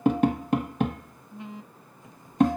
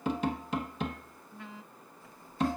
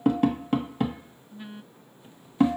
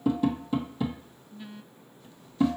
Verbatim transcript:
(no speech)